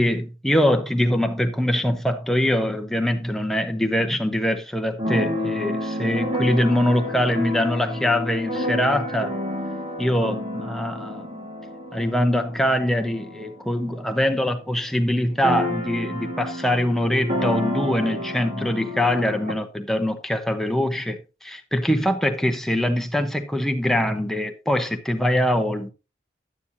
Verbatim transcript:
Sì, io ti dico, ma per come sono fatto io, ovviamente non è diver- sono diverso da te. E se quelli del monolocale mi danno la chiave in serata, io ah, arrivando a Cagliari, e co- avendo la possibilità di, di passare un'oretta o due nel centro di Cagliari, almeno per dare un'occhiata veloce, perché il fatto è che se la distanza è così grande, poi se te vai a Olbia,